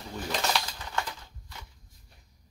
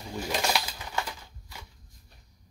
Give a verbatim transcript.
wheels.